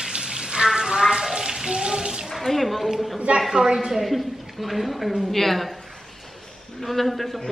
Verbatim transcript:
Ay, ay, maubos ang Is that curry too? Yeah. Ano na sa